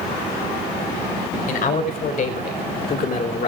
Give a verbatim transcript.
An hour before daybreak, Cucamello